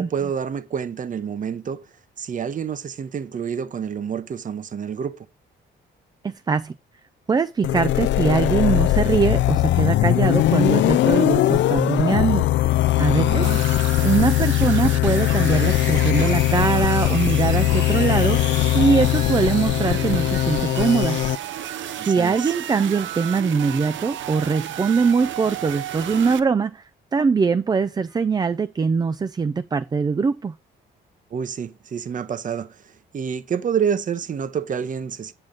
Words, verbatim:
puedo darme cuenta en el momento si alguien no se siente incluido con el humor que usamos en el grupo? Es fácil. Puedes fijarte si alguien no se ríe o se queda callado cuando el resto del grupo está bromeando. A veces, una persona puede cambiar la expresión de la cara o mirar hacia otro lado y eso suele mostrar que no se siente cómoda. Si Así alguien es. cambia el tema de inmediato o responde muy corto después de una broma, también puede ser señal de que no se siente parte del grupo. Uy, sí, sí, sí me ha pasado. ¿Y qué podría hacer si noto que alguien se